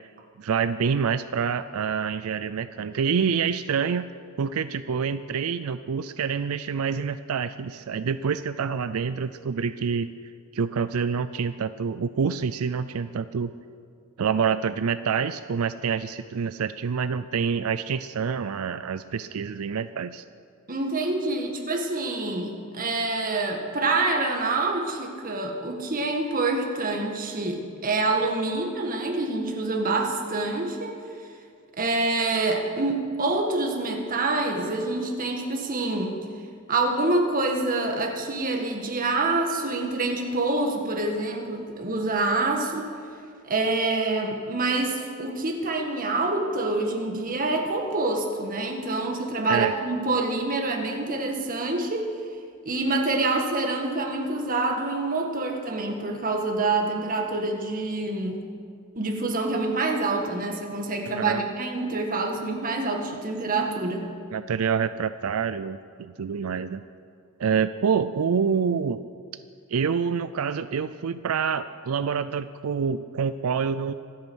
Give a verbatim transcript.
vai bem mais para a engenharia mecânica. E, e é estranho, porque, tipo, eu entrei no curso querendo mexer mais em metais. Aí depois que eu estava lá dentro, eu descobri que, que o campus ele não tinha tanto, o curso em si não tinha tanto laboratório de metais, por mais que tenha as disciplinas certinho, mas não tem a extensão, a, as pesquisas em metais. Entendi. Tipo assim, é, para aeronáutica, o que é importante é alumínio, né, que a gente usa bastante. É, em outros metais, a gente tem, tipo assim, alguma coisa aqui e ali de aço, em trem de pouso, por exemplo, usa aço. É, mas o que está em alta hoje em dia é composto, né? Então, você trabalha É, com polímero, é bem interessante, e material cerâmico é muito usado em motor também, por causa da temperatura de, de fusão que é muito mais alta, né? Você consegue é, trabalhar em intervalos muito mais altos de temperatura. material refratário e tudo mais, né? É, pô, o... eu, no caso, eu fui para o laboratório com, com o qual eu não